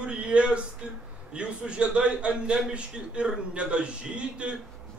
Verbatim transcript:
Riesti, jūsų žiedai anemiški ir nedažyti,